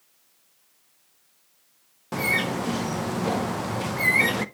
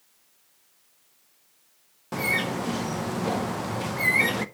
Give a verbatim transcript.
(no speech)